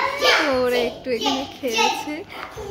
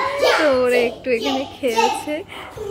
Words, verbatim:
তো ওরা একটু এখানে খেলছে।